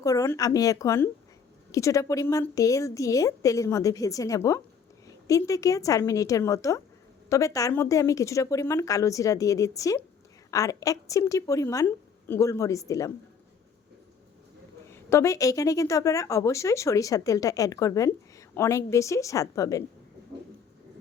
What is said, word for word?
করণ আমি এখন কিছুটা পরিমাণ তেল দিয়ে তেলের মধ্যে ভেজে নেব তিন থেকে চার মিনিটের মতো। তবে তার মধ্যে আমি কিছুটা পরিমাণ কালো জিরা দিয়ে দিচ্ছি আর এক চিমটি পরিমাণ গোলমরিচ দিলাম। তবে এখানে কিন্তু আপনারা অবশ্যই সরিষার তেলটা অ্যাড করবেন, অনেক বেশি স্বাদ পাবেন।